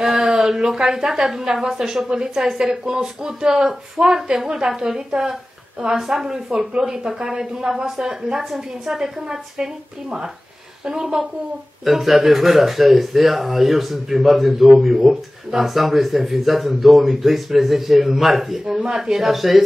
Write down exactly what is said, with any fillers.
Localitatea dumneavoastră, Șopâlița, este recunoscută foarte mult datorită ansamblului folclorii pe care dumneavoastră l-ați înființat de când ați venit primar. În urmă cu... Într-adevăr, așa este. Eu sunt primar din două mii opt. Da. Ansamblul este înființat în două mii doisprezece, în martie. În martie, da. Așa este.